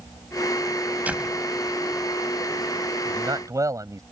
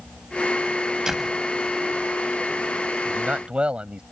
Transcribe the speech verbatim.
Do not dwell on these